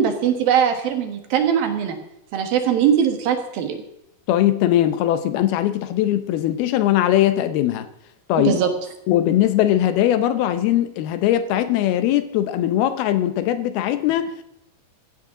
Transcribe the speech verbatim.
بس انت بقى خير من يتكلم عننا، فانا شايفه ان انت اللي تطلعي تتكلمي. طيب تمام خلاص، يبقى انت عليكي تحضير البرزنتيشن وانا عليا تقديمها. طيب بالظبط. وبالنسبه للهدايا برضو، عايزين الهدايا بتاعتنا يا ريت تبقى من واقع المنتجات بتاعتنا